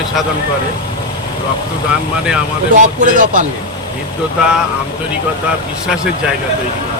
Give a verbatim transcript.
সাধন করে। রক্তদান মানে আমাদের হৃদ্যতা, আন্তরিকতা, বিশ্বাসের জায়গা তৈরি করে।